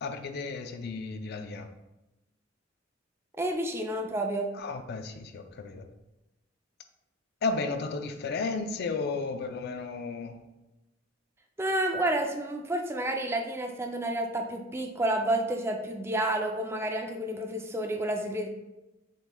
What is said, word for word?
Ah, perché te sei di, di Latina. È vicino, non proprio. Ah, vabbè, sì, sì, ho capito. E vabbè, hai notato differenze o perlomeno... Ma guarda, s- forse magari Latina, essendo una realtà più piccola, a volte c'è più dialogo, magari anche con i professori, con la segreteria.